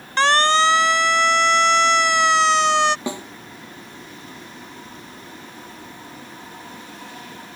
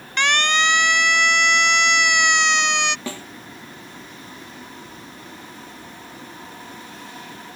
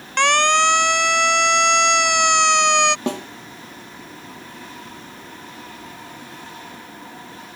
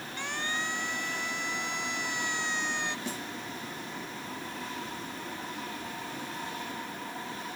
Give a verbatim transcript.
(no speech)